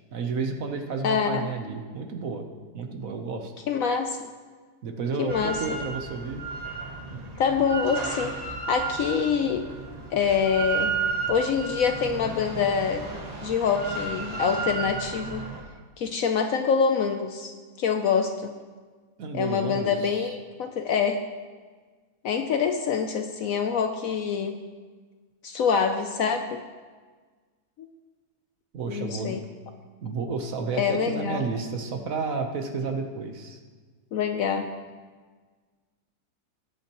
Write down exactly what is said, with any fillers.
Aí de vez em quando ele faz uma palhinha ali. Muito boa, muito boa, eu gosto. Que massa, Depois que eu procuro massa. pra você ouvir. Tá bom, vou sim. Aqui, é, hoje em dia tem uma banda de rock alternativo que chama Tancolomangos, que eu gosto. É uma banda Angolongos. bem. conte- É, é interessante, assim, é um rock suave, sabe? Poxa, Não vou, sei. vou, eu salvei É até aqui na minha legal, lista, só para pesquisar depois. legal.